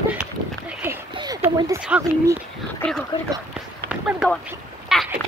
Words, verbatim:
Okay, the wind is following me. I gotta go, gotta go. Let me go up here. Ah.